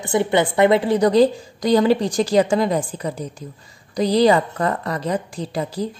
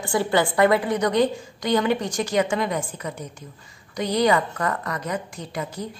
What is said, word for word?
Sorry plus pi by two लिख दोगे तो ये हमने पीछे किया था, मैं वैसे कर देती हूँ। तो ये आपका आ गया थीटा की